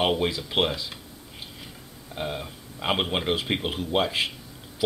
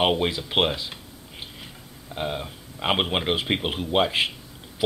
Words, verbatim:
always a plus. Uh, I was one of those people who watched